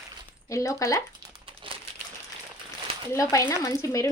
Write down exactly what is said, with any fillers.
yellow colour, yellow పైన మంచి maroon